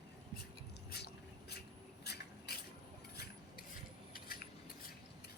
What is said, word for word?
(no speech)